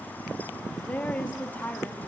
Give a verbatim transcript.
There is the tyrant!